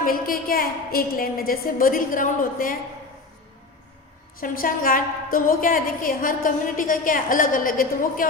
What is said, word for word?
मिलके क्या है, एक लाइन में। जैसे बरील ग्राउंड होते हैं, शमशान घाट, तो वो क्या है, देखिए हर कम्युनिटी का क्या है, अलग अलग है, तो वो क्या